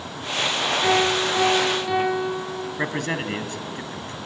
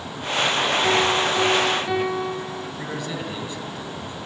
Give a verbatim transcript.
Representatives